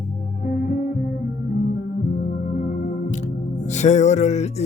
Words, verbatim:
세월을